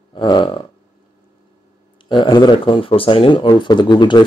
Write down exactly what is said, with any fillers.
uh, another account for sign in, or for the Google Drive